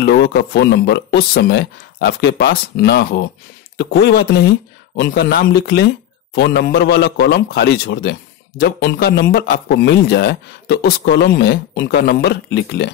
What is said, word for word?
लोगों का phone number उस समय आपके पास ना हो तो कोई बात नहीं, उनका नाम लिख लें, फोन नंबर वाला कॉलम खाली छोड़ दें। जब उनका नंबर आपको मिल जाए तो उस कॉलम में उनका नंबर लिख लें।